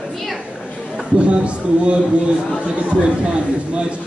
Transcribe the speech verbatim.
Perhaps the word was to take a point time.